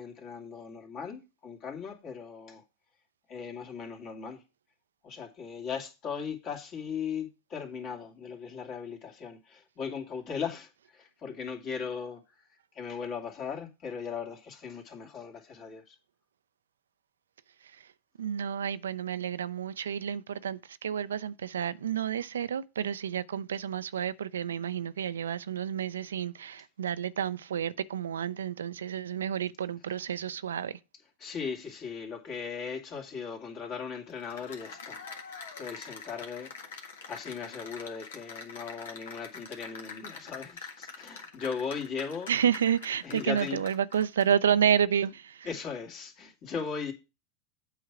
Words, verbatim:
entrenando normal, con calma, pero eh, más o menos normal. O sea que ya estoy casi terminado de lo que es la rehabilitación. Voy con cautela porque no quiero que me vuelva a pasar, pero ya la verdad es que estoy mucho mejor, gracias a Dios. No, ay, bueno, me alegra mucho y lo importante es que vuelvas a empezar, no de cero, pero sí ya con peso más suave, porque me imagino que ya llevas unos meses sin darle tan fuerte como antes, entonces es mejor ir por un proceso suave. Sí, sí, sí. Lo que he hecho ha sido contratar a un entrenador y ya está. Que él se encargue. Así me aseguro de que no hago ninguna tontería ningún día, ¿sabes? Yo voy, llego, De que ya no te tengo... vuelva a costar otro nervio. Eso es. Yo voy